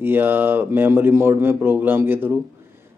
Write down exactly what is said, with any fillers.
या memory mode में programme के थ्रू।